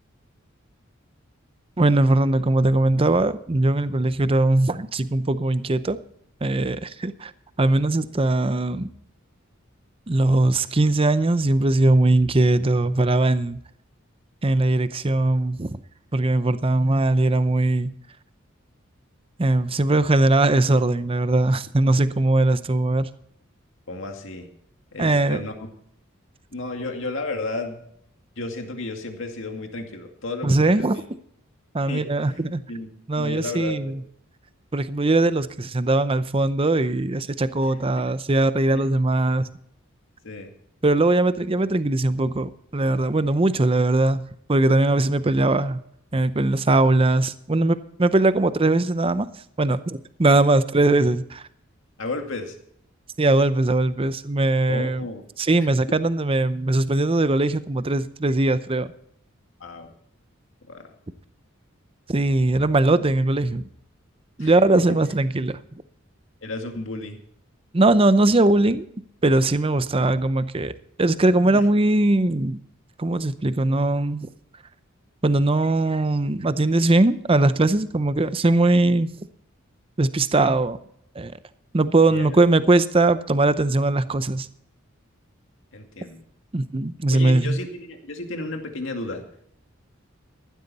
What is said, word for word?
Bueno, Fernando, como te comentaba, yo en el colegio era un chico un poco inquieto. Eh, al menos hasta los quince años siempre he sido muy inquieto. Paraba en, en la dirección porque me portaba mal y era muy... eh, siempre generaba desorden, la verdad. No sé cómo eras tú, a ver. ¿Cómo así? Este, Eh, no, no, yo, yo la verdad, yo siento que yo siempre he sido muy tranquilo, todo lo ¿Sí? contrario a ti. Ah, Sí, mira. y, No, y yo yo la verdad, sí. Por ejemplo, yo era de los que se sentaban al fondo y hacía chacota, hacía reír a los demás. sí, Pero luego ya me, tra- ya me tranquilicé un poco, la verdad. Bueno, mucho, la verdad. Porque también a veces me peleaba en, en las aulas. Bueno, me, me peleé como tres veces nada más. Bueno, nada más, tres veces. a golpes, Sí, a golpes, a golpes. Me, ¿cómo? sí, me sacaron, de- me, me suspendieron del colegio como tres, tres días, creo. Ah, wow. Sí, era malote en el colegio. Y ahora soy más tranquila. Eras un bully. No, no, no hacía bullying, pero sí me gustaba como que... Es que como era muy... ¿Cómo te explico? No... Cuando no atiendes bien a las clases, como que soy muy despistado. eh, no puedo, me, cue- Entiendo, me cuesta tomar atención a las cosas. entiendo. Ujú, se Oye, me- yo sí, tenía- yo sí tenía una pequeña duda.